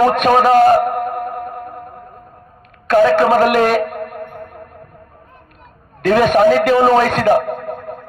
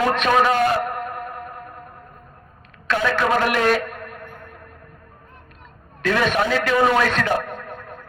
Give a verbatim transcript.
ಉತ್ಸವದ ಕಾರ್ಯಕ್ರಮದಲ್ಲಿ ದಿವ್ಯ ಸಾನ್ನಿಧ್ಯವನ್ನು ವಹಿಸಿದ